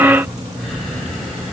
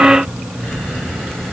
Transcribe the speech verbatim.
(no speech)